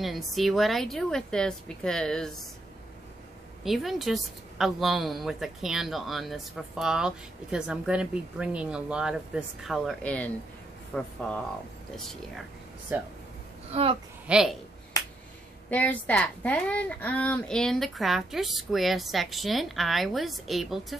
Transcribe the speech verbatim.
and see what I do with this, because even just alone with a candle on this for fall, because I'm going to be bringing a lot of this color in for fall this year. So, okay. There's that. Then um, in the Crafter's Square section, I was able to